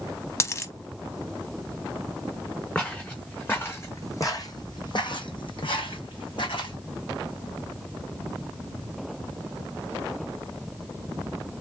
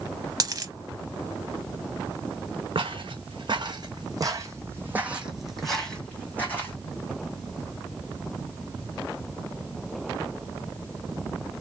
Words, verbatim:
(no speech)